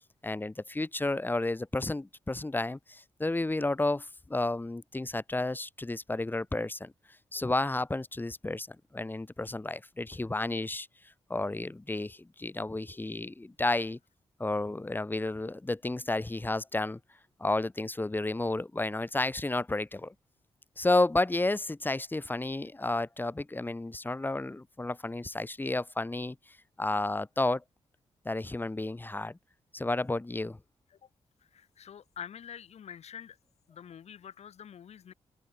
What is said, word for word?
And in the future, or there's a present present time, there will be a lot of um, things attached to this particular person. So what happens to this person when in the present life? Did he vanish, or he, did he, you know will he die, or you know will the things that he has done, all the things will be removed? Why not? It's actually not predictable. So, but yes, it's actually a funny uh, topic. I mean, it's not a full of funny. It's actually a funny uh, thought that a human being had. So, what about you? So I mean, like you mentioned the movie. What was the movie's name?